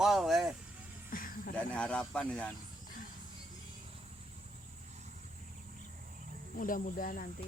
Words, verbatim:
Oh, eh. Dan harapan ya. Mudah-mudahan nanti